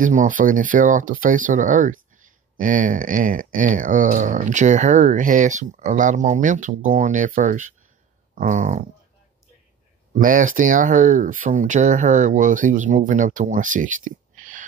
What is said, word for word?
This motherfucker then fell off the face of the earth. And and and uh Jerry Hurd had some, a lot of momentum going at first. Um last thing I heard from Jerry Hurd was he was moving up to one sixty.